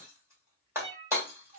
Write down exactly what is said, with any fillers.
(no speech)